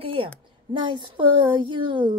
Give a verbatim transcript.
Yeah, nice for you.